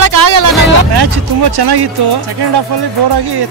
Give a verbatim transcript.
ಆಗಲ್ಲ ಮ್ಯಾಚ್ ತುಂಬಾ ಚೆನ್ನಾಗಿತ್ತು. ಸೆಕೆಂಡ್ ಹಾಫ್ ಅಲ್ಲಿ ಬೋರ್ ಆಗಿ